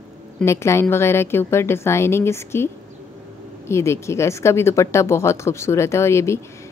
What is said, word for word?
Neckline वगैरह के ऊपर डिज़ाइनिंग इसकी, ये देखिएगा। इसका भी दुपट्टा बहुत खूबसूरत है और ये भी